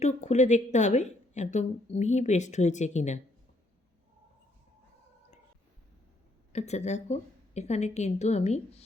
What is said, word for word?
একটু খুলে দেখতে হবে একদম মিহি পেস্ট হয়েছে কিনা। আচ্ছা দেখো এখানে কিন্তু আমি